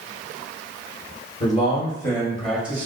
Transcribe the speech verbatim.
For long, thin, practice